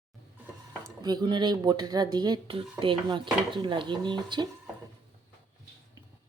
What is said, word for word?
বেগুনের এই বোটাটা দিয়ে একটু তেল মাখিয়ে একটু লাগিয়ে নিয়েছি।